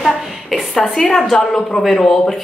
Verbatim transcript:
e stasera già lo proverò perché